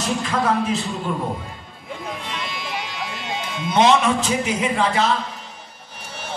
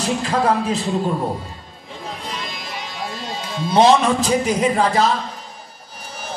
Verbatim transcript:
শিক্ষাদান দিয়ে শুরু করব। মন হচ্ছে দেহের রাজা,